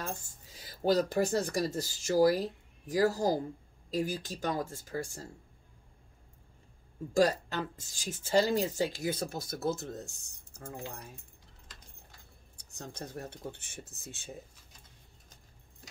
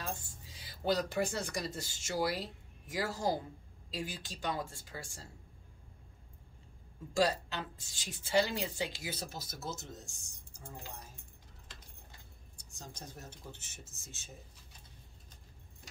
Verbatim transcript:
past, or the person that's going to destroy your home if you keep on with this person. But um, she's telling me it's like you're supposed to go through this. I don't know why. Sometimes we have to go through shit to see shit.